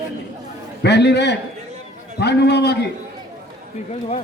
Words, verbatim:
पहली red find हुआ बाकी